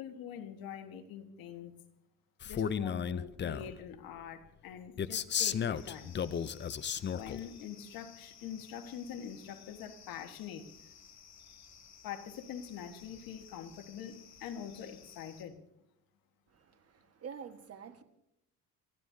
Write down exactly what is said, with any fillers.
who enjoy making things. They just want to forty-nine down. create an art and Its just take their snout time. doubles as a snorkel. When instruct- instructions and instructors are passionate, participants naturally feel comfortable and also excited. Yeah, exactly.